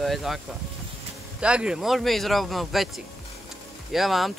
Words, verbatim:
To je základ. Takže môžeme ísť rovno k veci. Ja vám